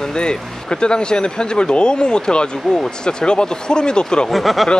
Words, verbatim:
근데 그때 당시에는 편집을 너무 못해가지고 진짜 제가 봐도 소름이 돋더라고요.